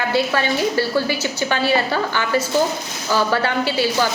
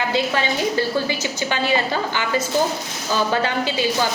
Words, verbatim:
आप देख पा रहे होंगे बिल्कुल भी चिपचिपा नहीं रहता। आप इसको बादाम के तेल को आप